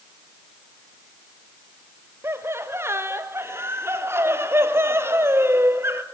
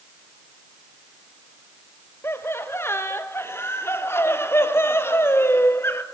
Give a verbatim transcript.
(no speech)